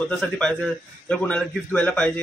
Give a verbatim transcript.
स्वतःसाठी पाहिजे तर कोणाला गिफ्ट द्यायला पाहिजे.